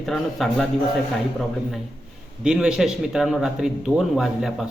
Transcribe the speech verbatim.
मित्रांनो चांगला दिवस आहे, काही प्रॉब्लेम नाही. दिनविशेष मित्रांनो रात्री दोन वाजल्यापासून